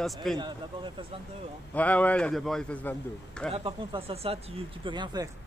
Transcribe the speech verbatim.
Un sprint. Ouais, il y a d'abord F S vingt-deux. Hein. Ouais, ouais, il y a d'abord F S vingt-deux. Ouais. Là, par contre, face à ça, tu, tu peux rien faire.